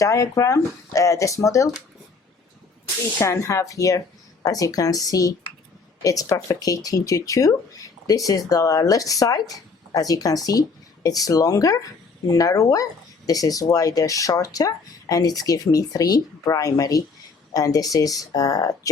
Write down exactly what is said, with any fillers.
diagram, uh, this model, we can have here, as you can see, it's bifurcated into two. This is the left side, as you can see, it's longer, narrower. This is wider, shorter, and it's give me three primary, and this is uh,